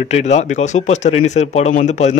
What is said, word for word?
Treat தான். Because super star ரெனிசர் படம் வந்து பார்த்தீங்கன்னா